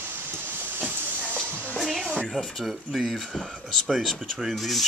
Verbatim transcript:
You have to leave a space between the